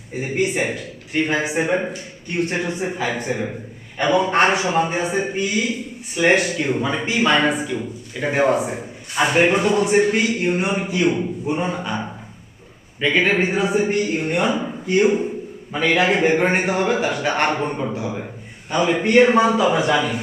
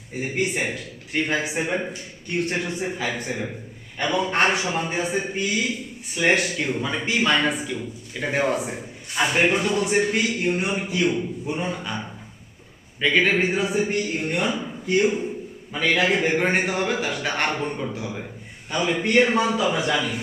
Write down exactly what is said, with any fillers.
এই যে P set three five seven, Q set হচ্ছে ফাইভ সেভেন এবং আর সমান দেওয়া আছে পি স্ল্যাশ কিউ মানে পি মাইনাস কিউ এটা দেওয়া আছে। আর বের করতে বলছে পি ইউনিয়ন কিউ গুণন আর, ব্র্যাকেটের ভিতরে আছে পি ইউনিয়ন কিউ মানে এটাকে বের করে নিতে হবে, তার সাথে আর গুণ করতে হবে। তাহলে পি এর মান তো আমরা জানি